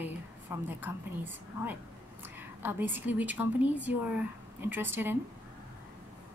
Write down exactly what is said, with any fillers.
from their companies. All right, uh, basically which companies you're interested in.